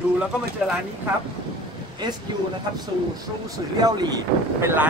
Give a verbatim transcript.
ดูแล้วก็มาเจอร้านนี้ครับ เอส ยู นะครับซูซูสื่อเลี่ยวหลี่เป็นร้าน